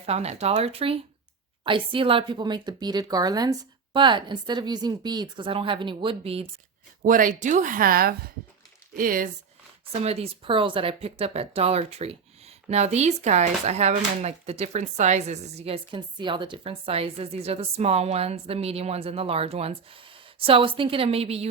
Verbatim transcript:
found at Dollar Tree. I see a lot of people make the beaded garlands, but instead of using beads, because I don't have any wood beads, what I do have is some of these pearls that I picked up at Dollar Tree. Now these guys, I have them in like the different sizes, as you guys can see all the different sizes. These are the small ones, the medium ones, and the large ones. So I was thinking of maybe using